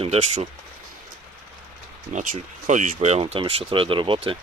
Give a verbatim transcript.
w tym deszczu, znaczy chodzić, bo ja mam tam jeszcze trochę do roboty.